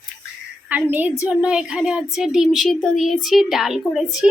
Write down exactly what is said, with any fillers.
আর মেয়ের জন্য এখানে হচ্ছে ডিম সিদ্ধ দিয়েছি, ডাল করেছি।